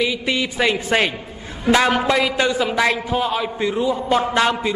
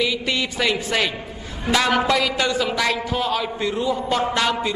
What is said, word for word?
ទីផ្សេងផ្សេងដើមបីទៅសម្ដែងធម៌ឲ្យពីរោះបត់ដើមពី